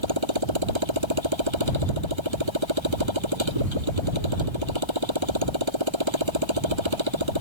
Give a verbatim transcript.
(no speech)